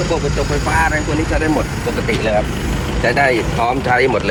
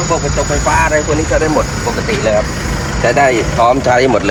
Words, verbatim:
พวกกระจกไฟฟ้าอะไรพวกนี้ก็ได้หมดปกติเลยครับจะได้พร้อมใช้หมดเลย